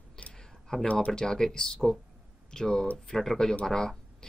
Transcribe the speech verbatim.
हमने वहाँ पर जाके इसको जो फ्लटर का जो हमारा